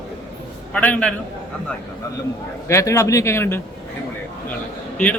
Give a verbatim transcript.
പടം ഉണ്ടായിരുന്നു. ഗായത്രിയുടെ അഭിനയൊക്കെ എങ്ങനെയുണ്ട്?